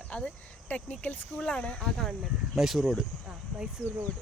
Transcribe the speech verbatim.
അത് ടെക്നിക്കൽ സ്കൂളാണ് ആ കാണുന്നത്. മൈസൂർ റോഡ്. ആ മൈസൂർ റോഡ്.